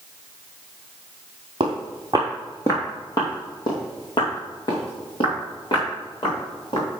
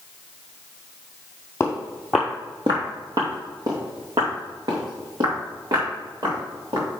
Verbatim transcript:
(no speech)